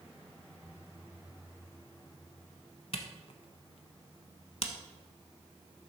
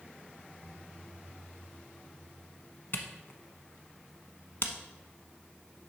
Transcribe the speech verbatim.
(no speech)